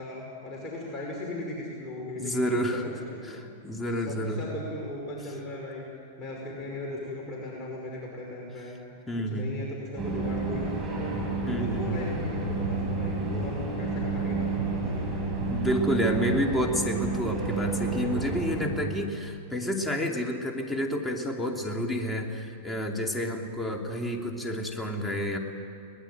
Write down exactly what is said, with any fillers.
और ऐसा कुछ प्राइवेसी भी नहीं थी किसी लोगों की किसी के जरूर। कपड़े पहनने की। जरूर सब जरूर। सब बिल्कुल ओपन चल रहा है भाई। मैं उसके कहीं मेरे दोस्तों के कपड़े पहन रहा हूँ, वो मेरे कपड़े पहन रहे हैं। हम्म कुछ नहीं है तो हम्म कुछ ना कुछ जुगाड़ हो ही रहा है। तो वो हम्म। लाइफ बिल्कुल मेरे को पसंद आई, वो अब पैसे कमाने के पीछे भाग रहा हूँ। बिल्कुल यार, मैं भी बहुत सहमत हूँ आपकी बात से कि मुझे भी ये लगता है कि पैसे चाहे जीवन करने के लिए तो पैसा बहुत ज़रूरी है। अ, जैसे हम क- कहीं कुछ रेस्टोरेंट गए